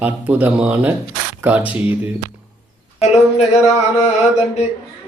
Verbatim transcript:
அற்புதமான காட்சி இது. தண்டி